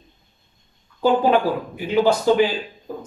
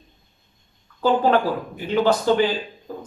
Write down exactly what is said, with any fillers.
কল্পনা করো, এগুলো বাস্তবে